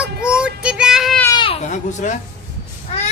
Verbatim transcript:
कूद रहा है। कहाँ घुस रहा है?